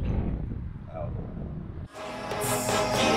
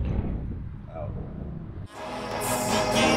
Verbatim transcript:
Out.